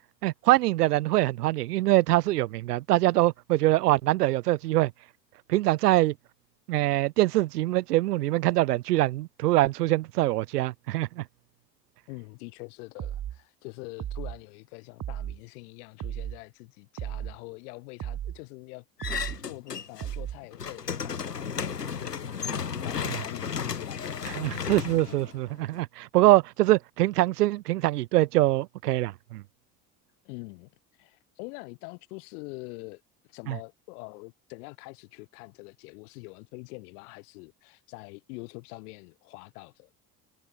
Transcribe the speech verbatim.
哎，欢迎的人会很欢迎，因为他是有名的，大家都会觉得哇，难得有这个机会。平常在呃电视节目节目里面看到的人，居然突然出现在我家。嗯，的确是的，就是突然有一个像大明星一样出现在自己家，然后要为他，就是要做这个做菜，或者是是是是，不过就是平常心，平常以对就 OK 了。嗯嗯，哎，那你当初是怎么呃怎样开始去看这个节目？是有人推荐你吗？还是在 YouTube 上面滑到的？